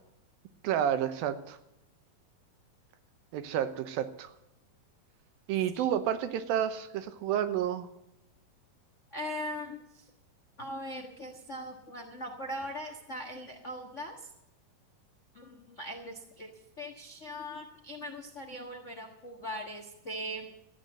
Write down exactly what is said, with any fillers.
Claro, exacto, exacto, exacto. ¿Y tú, aparte que estás, que estás jugando? Eh, a ver, ¿qué he estado jugando? No, por ahora está el de Outlast, mm, el de Split Fiction y me gustaría volver a jugar este.